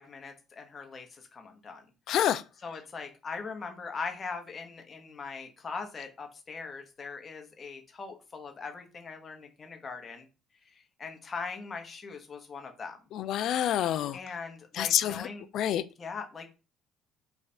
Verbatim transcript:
minutes and her laces come undone. Huh. So it's like, I remember I have in in my closet upstairs, there is a tote full of everything I learned in kindergarten, and tying my shoes was one of them. Wow. And, That's like, so r knowing right. yeah, like